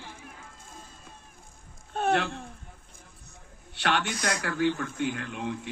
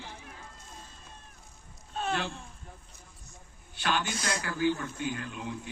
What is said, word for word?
जब शादी तय करनी पड़ती है लोगों की,